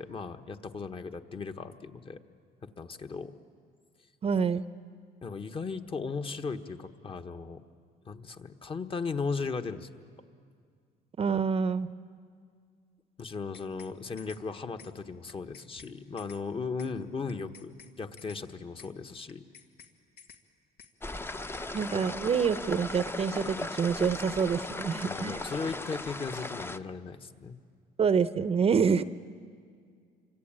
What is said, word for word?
まあ、やったことないけどやってみるかっていうのでやったんですけど、はい。なんか意外と面白いっていうか、あの、なんですかね、簡単に脳汁が出るんですよ。ああ、もちろんその戦略がハマった時もそうですし、まあ、あの運、運よく逆転した時もそうですし、なんか、運よく逆転したとき気持ちよさそうですよね。あ、もうそれを一回経験するともやめられないですね。そうですよね。